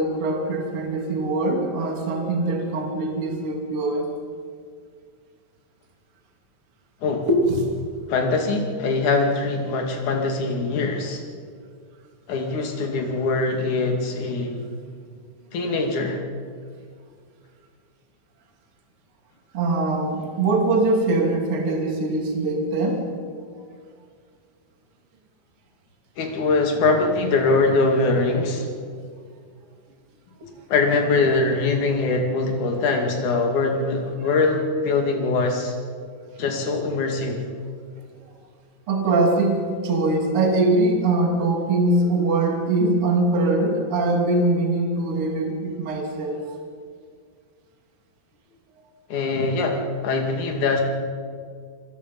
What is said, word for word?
crafted fantasy world, uh, something that completely swept you away? Oh, fantasy? I haven't read much fantasy in years. I used to devour it a teenager. Um, what was your favorite fantasy series back then? It was probably The Lord of the Rings. I remember reading it multiple times. The world, world building was just so immersive. A classic choice. I agree. Uh, Tolkien's world is unparalleled. I have been meaning to reread it myself. And yeah, I believe that